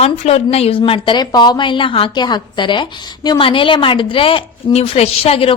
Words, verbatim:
Cornflour ನ use ಮಾಡ್ತಾರೆ, palm oil ನ ಹಾಕೇ ಹಾಕ್ತಾರೆ. ನೀವು ಮನೇಲೆ ಮಾಡಿದ್ರೆ ನೀವು ಫ್ರೆಶ್ ಆಗಿರೋ